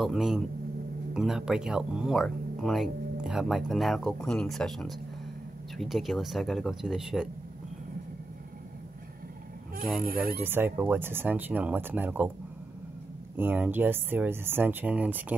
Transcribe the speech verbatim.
help me not break out more when I have my fanatical cleaning sessions. It's ridiculous. I gotta go through this shit. Again, you gotta decipher what's ascension and what's medical. And yes, there is ascension in skin.